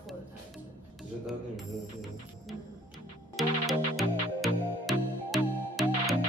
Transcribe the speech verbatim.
我的台词。我觉得跟你真的是。嗯。